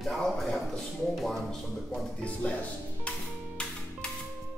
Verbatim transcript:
Now I have the small one, so the quantity is less.